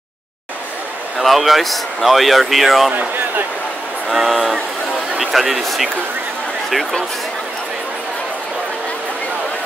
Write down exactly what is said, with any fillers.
Hello guys, now we are here on uh, Piccadilly Circus.